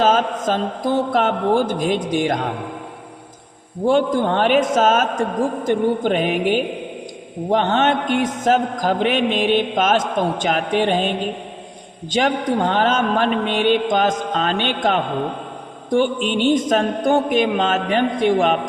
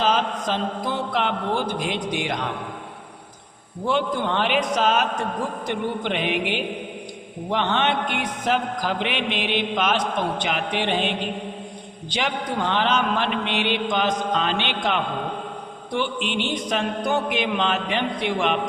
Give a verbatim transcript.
साथ संतों का बोध भेज दे रहा हूँ। वो तुम्हारे साथ गुप्त रूप रहेंगे, वहाँ की सब खबरें मेरे पास पहुँचाते रहेंगे। जब तुम्हारा मन मेरे पास आने का हो तो इन्हीं संतों के माध्यम से वापस